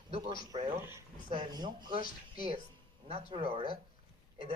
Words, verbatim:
duke u shprehur se nuk është pjesë natyrore